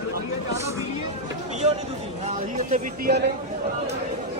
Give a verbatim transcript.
ਚਾਹ ਤਾਂ ਪੀ ਲਈਏ, ਪੀਓ ਨਹੀਂ ਤੁਸੀਂ? ਹਾਂ ਜੀ ਉੱਥੇ ਪੀਤੀ ਵਾਲੇ